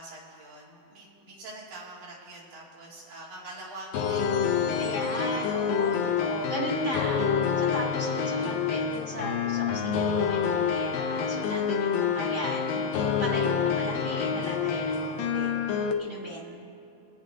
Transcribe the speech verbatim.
yun. Minsan nagkakakrack yun, tapos uh, kakalawangin din. Ayan. Ganun ka. So, tapos sa pag-bed din sa sa kusina din may tubig. Kaso natin yung mga yan. Panayin mo malaki, lalagay ng tubig. Inumin.